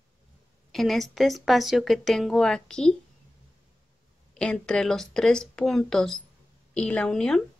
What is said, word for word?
En este espacio que tengo aquí, entre los tres puntos y la unión,